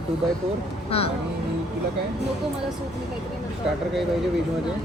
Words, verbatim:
to by four आणि तिला काय नको मला सूप मी काहीतरी स्टार्टर काय पाहिजे व्हेज मध्ये